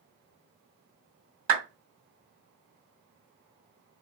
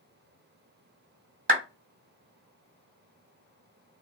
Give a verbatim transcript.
(no speech)